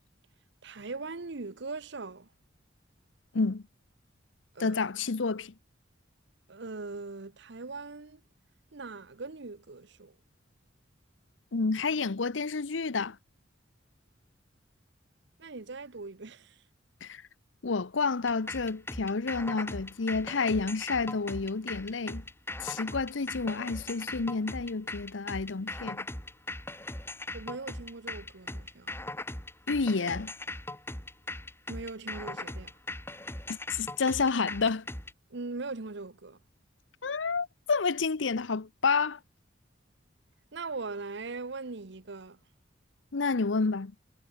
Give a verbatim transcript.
台湾女歌手，嗯的早期作品。呃，台湾哪个女歌手？嗯，还演过电视剧的。那你再读一遍。我逛到这条热闹的街，太阳晒得我有点累。奇怪，最近我爱碎碎念，但又觉得 I don't care。我没有听过这首歌，好像。预言。没有听过谁的呀？张韶涵的。嗯，没有听过这首歌。啊，这么经典的，好吧。那我来问你一个。那你问吧。